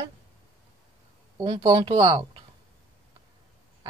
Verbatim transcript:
um ponto alto.